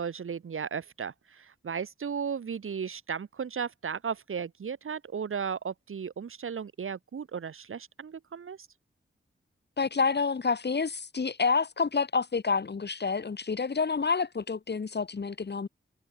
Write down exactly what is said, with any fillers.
Solche Läden ja öfter. Weißt du, wie die Stammkundschaft darauf reagiert hat oder ob die Umstellung eher gut oder schlecht angekommen ist? Bei kleineren Cafés, die erst komplett auf vegan umgestellt und später wieder normale Produkte ins Sortiment genommen.